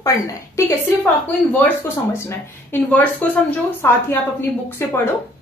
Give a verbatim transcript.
पढ़ना है। ठीक है, सिर्फ आपको इन वर्ड्स को समझना है, इन वर्ड्स को समझो, साथ ही आप अपनी बुक से पढ़ो।